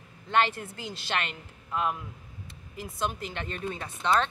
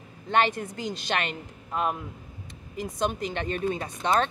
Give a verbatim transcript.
light is being shined um, in something that you're doing that's dark,